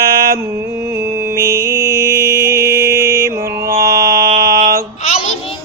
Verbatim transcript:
ميم را